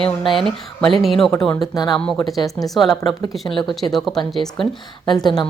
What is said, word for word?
ఉన్నాయని మళ్ళీ నేను ఒకటి వండుతున్నాను, అమ్మ ఒకటి చేస్తుంది. సో అలా అప్పుడప్పుడు కిచెన్లోకి వచ్చి ఏదో ఒక పని చేసుకొని వెళ్తున్నాం.